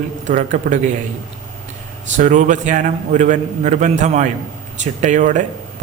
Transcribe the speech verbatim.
തുറക്കപ്പെടുകയായി. സ്വരൂപധ്യാനം ഒരുവൻ നിർബന്ധമായും ചിട്ടയോടെ